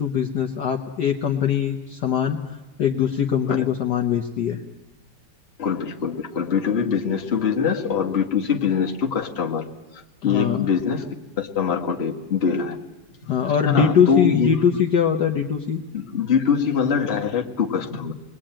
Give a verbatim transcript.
To business, आप एक company सामान एक दूसरी कंपनी को सामान बेचती है। बिल्कुल बिल्कुल बिल्कुल B to be business to business और B to C business to customer कि एक बिजनेस कस्टमर को दे दे रहा है। हाँ, और D to C D to सी क्या होता है? D to C D to सी मतलब डायरेक्ट टू कस्टमर।